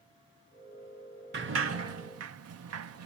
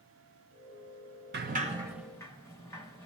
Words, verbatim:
(no speech)